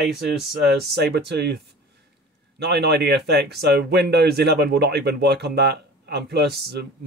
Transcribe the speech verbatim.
Asus uh, Sabertooth ninety ninety F X, so Windows eleven will not even work on that. And plus,